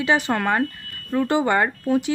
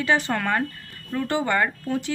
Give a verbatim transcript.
এটা সমান root over পঁচিশ